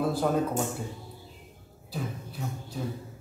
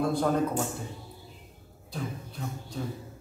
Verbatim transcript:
Son này có vật thể. Chừng, chừng, chừng.